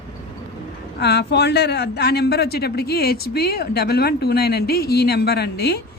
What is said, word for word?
Folder ఆ number వచ్చేటప్పటికి HB double one two nine అండి, ఈ నెంబర్ అండి.